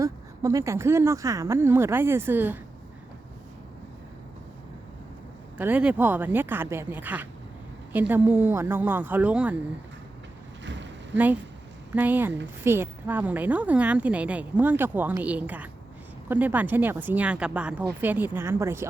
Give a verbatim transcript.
มันเป็นกลางคืนเนาะค่ะมันมืดไว้ซื่อๆก็เลยได้พอบรรยากาศแบบเนี้ยค่ะเห็นตะมูน้องๆเขาลงอันในในอันเฟซว่าหม่องไหนเนาะคืองามที่ไหนใดเมืองเจ้าของนี่เองค่ะคนในบ้านชาแนลกับสิย่างกลับบ้านเพราะเฟซเฮ็ดงานบ่ได้